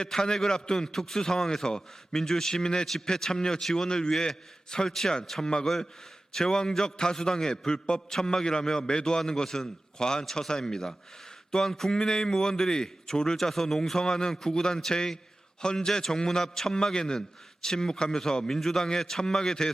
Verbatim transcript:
탄핵을 앞둔 특수 상황에서 민주시민의 집회 참여 지원을 위해 설치한 천막을 제왕적 다수당의 불법 천막이라며 매도하는 것은 과한 처사입니다. 또한 국민의힘 의원들이 조를 짜서 농성하는 구구단체의 헌재 정문 앞 천막에는 침묵하면서 민주당의 천막에 대해서